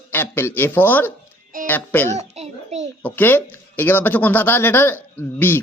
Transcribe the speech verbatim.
apple. A for apple. Okay. एक बार बच्चों कौन सा था लेटर बी